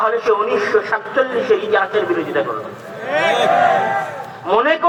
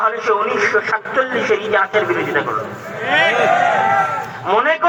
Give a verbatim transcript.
তাহলে সে উনিশশো সাতচল্লিশে ইতিহাসের বিরোধিতা করবে। মনে